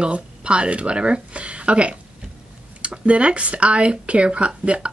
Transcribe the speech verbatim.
potted whatever. Okay, the next eye care pro the